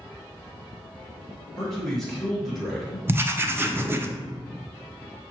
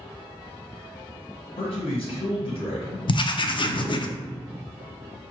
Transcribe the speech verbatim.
Hercules killed the dragon.